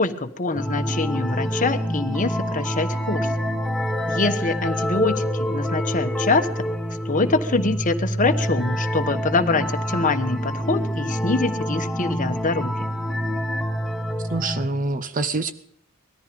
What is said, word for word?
только по назначению врача и не сокращать курс. Если антибиотики назначают часто, стоит обсудить это с врачом, чтобы подобрать оптимальный подход и снизить риски для здоровья. Слушай, ну спасибо